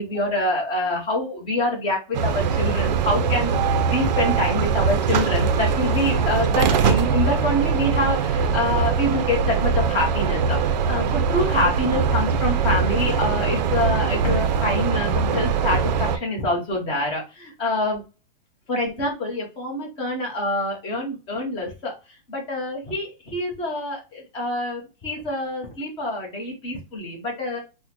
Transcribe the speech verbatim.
we are uh, uh, how we are react with our children, how can we spend time with our children. That will be uh, that in that only we have uh, we will get that much of happiness. Uh, so true happiness comes from family. Uh, it's a it's a fine uh, self satisfaction is also there. Uh, for example, a farmer can uh, earn earn less, uh, but uh, he he is uh, uh, he is uh, sleep uh, daily peacefully. But uh,